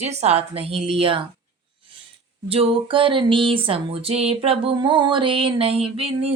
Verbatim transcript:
साथ नहीं लिया। जो करनी समुझे प्रभु मोरे, नहीं बिन